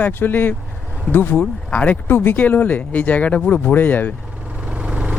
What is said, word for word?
Actually দুপুর, আর একটু বিকেল হলে এই জায়গাটা পুরো ভরে যাবে।